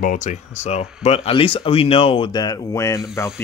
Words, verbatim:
multi. So, but at least we know that when Balthier